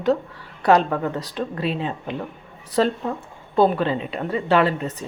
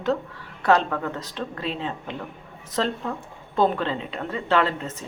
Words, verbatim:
ಮತ್ತು ಕಾಲು ಭಾಗದಷ್ಟು green apple, ಸ್ವಲ್ಪ ಪೋಮ್ಗ್ರಾನೇಟ್ ಅಂದರೆ ದಾಳಿಂಬೆ ಸೀಡ್ಸ್,